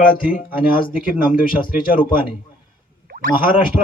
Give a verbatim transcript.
काळातही आणि आज देखील नामदेव शास्त्रीच्या रूपाने महाराष्ट्र